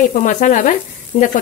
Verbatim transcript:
இப்போ மசாலாவை இந்த